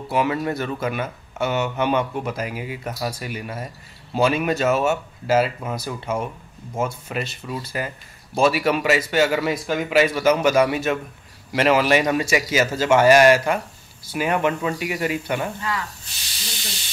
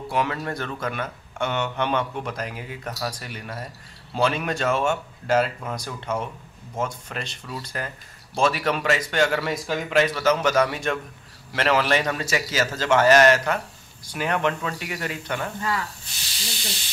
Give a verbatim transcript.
Comment में ज़रूर करना, आ, हम आपको बताएंगे कि कहाँ से लेना है। मॉर्निंग में जाओ आप, डायरेक्ट वहाँ से उठाओ। बहुत फ्रेश फ्रूट्स हैं, बहुत ही कम प्राइस पे। अगर मैं इसका भी प्राइस बताऊँ, बादामी जब मैंने ऑनलाइन हमने चेक किया था, जब आया आया था स्नेहा वन ट्वेंटी के करीब था ना। हाँ,